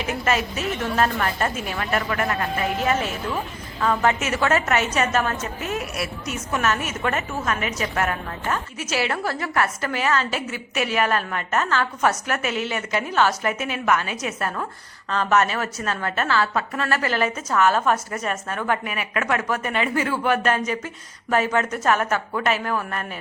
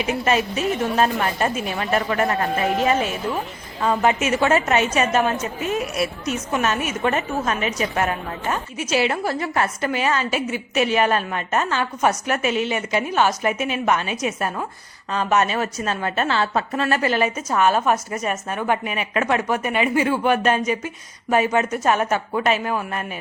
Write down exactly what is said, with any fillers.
Lighting టైప్ది ఇది ఉందన్నమాట. దీని ఏమంటారు కూడా నాకు అంత ఐడియా లేదు, బట్ ఇది కూడా ట్రై చేద్దామని చెప్పి తీసుకున్నాను. ఇది కూడా టూ హండ్రెడ్ చెప్పారనమాట. ఇది చేయడం కొంచెం కష్టమే, అంటే గ్రిప్ తెలియాలన్నమాట. నాకు ఫస్ట్ లో తెలియలేదు కానీ లాస్ట్ లో అయితే నేను బాగానే చేశాను, బాగానే వచ్చిందనమాట. నా పక్కన ఉన్న పిల్లలు అయితే చాలా ఫాస్ట్ గా చేస్తున్నారు, బట్ నేను ఎక్కడ పడిపోతున్నాడు మిరిగిపోద్దా అని చెప్పి భయపడుతూ చాలా తక్కువ టైమే ఉన్నాను నేను.